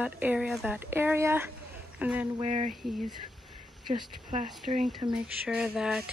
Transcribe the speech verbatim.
that area, that area, and then where he's just plastering to make sure that